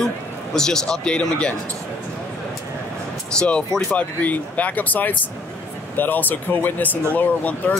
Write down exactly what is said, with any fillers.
was just update them again. So forty-five degree backup sights that also co-witness in the lower one third.